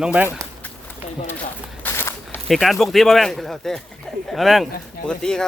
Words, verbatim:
น้องแบงค์เหตุการณ์ปกติป่ะแบงค์แบงค์ปกติครับ